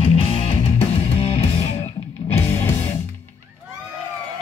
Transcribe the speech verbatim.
(no speech)